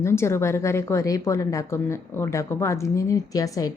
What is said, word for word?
എന്നും ചെറുപയർ കറിയൊക്കെ ഒരേപോലെ ഉണ്ടാക്കുന്ന ഉണ്ടാക്കുമ്പോൾ അതിൽ നിന്ന് വ്യത്യാസമായിട്ട്